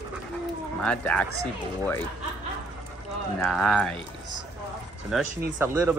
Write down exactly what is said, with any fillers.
My Daxie boy. Nice. So now she needs a little bit